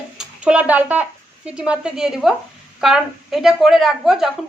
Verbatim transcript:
ছোলার ডালটা সিটি মারতে দিয়ে দিব, কারণ এটা করে রাখবো যখন